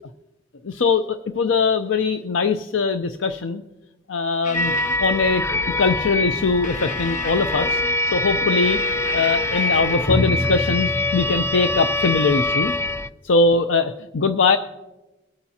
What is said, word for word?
So uh, it was a very nice uh, discussion um, on a cultural issue affecting all of us. So hopefully, uh, in our further discussions, we can take up similar issues. So uh, goodbye.